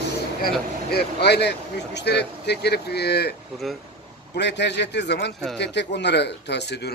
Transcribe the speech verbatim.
Yani evet, aile, müşteri evet. tek gelip e, burayı tercih ettiği zaman evet. tek tek onlara tahsis ediyorum.